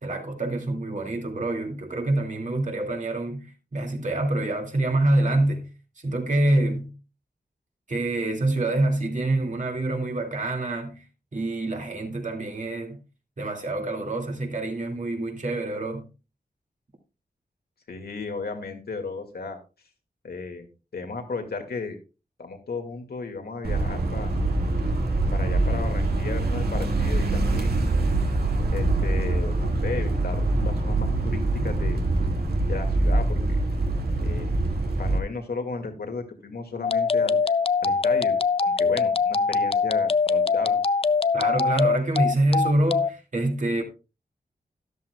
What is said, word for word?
de la costa que son muy bonitos, bro. Yo, yo creo que también me gustaría planear un viajecito allá, pero ya sería más adelante. Siento que que esas ciudades así tienen una vibra muy bacana y la gente también es demasiado calurosa, ese cariño es muy, muy chévere, bro. Sí, obviamente, bro. O sea, eh, debemos aprovechar que estamos todos juntos y vamos a viajar pa- para allá, para Barranquilla, vernos el partido y también, este, no sé, visitar las zonas más turísticas de, de la ciudad, porque eh, para no irnos solo con el recuerdo de que fuimos solamente al, al estadio, aunque bueno, una experiencia inolvidable. Claro, claro, ahora que me dices eso, bro, este,